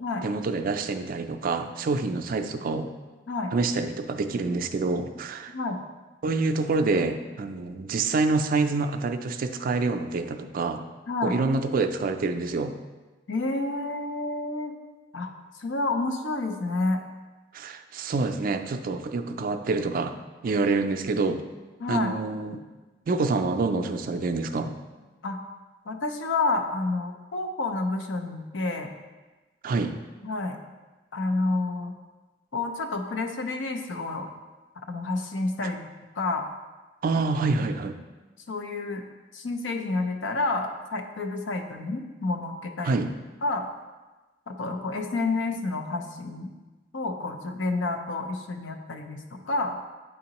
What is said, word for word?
手はい。元で出してみたりとか、商品のサイズとかをはい。試したりとかできるんですけど、はい。そういうところで、あの、実際のサイズの当たりとして使えるようなデータとか、こういろんはなところで使われてるんですよ。い。ええ、あ、それは面白いですね。そうですね。ちょっとよく変わってるとか言われるんですけど、あはい。の、洋子さんはどんなお仕事されてるんですか？あ、私は、あの、広報の部署にいて、はい。はい。あの、こう、ちょっとプレスリリースを、あの、発信したりとか、ああ、はいはいはい。そういう新製品が出たら、サイウェブサイトにも載っけたりとはい。か、あと、こう エスエヌエス の発信を、こう、ちょっとベンダーと一緒にやったりですとか、